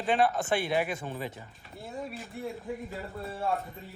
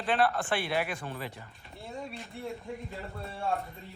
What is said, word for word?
ਦਿਨ ਸਹੀ ਰਹਿ ਕੇ ਸੂਣ ਵਿੱਚ ਇਹਦੇ ਵੀਰ ਜੀ ਇੱਥੇ ਕੀ ਦਿਨ ਅੱਠ ਤਰੀਕ